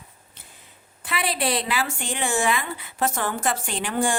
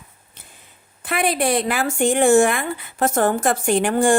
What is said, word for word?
ถ้าเด็กๆนำสีเหลืองผสมกับสีน้ำเงิน